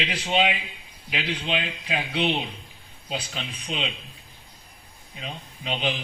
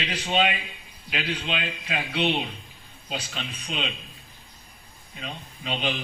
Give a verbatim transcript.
That is why, that is why Tagore was conferred, you know, Nobel